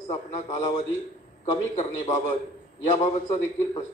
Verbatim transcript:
स्थापना कालावधी कमी करण्याबाबत याबाबतचा देखील प्रश्न